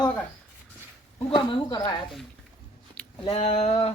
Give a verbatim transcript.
હું કામ શું કરવા આવ્યા તમે? એટલે